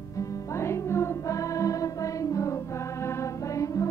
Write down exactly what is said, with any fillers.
Bango, ba, bango, ba, bango.